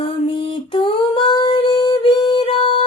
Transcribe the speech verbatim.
আমি তোমার